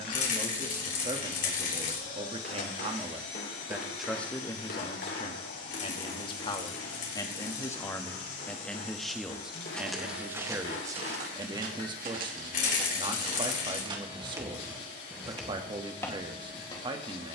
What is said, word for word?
Moses, the servant of the Lord, overcame Amalek, that trusted in his own strength, and in his power, and in his army, and in his shields, and in his chariots, and in his horsemen, not by fighting with the sword, but by holy prayers, fighting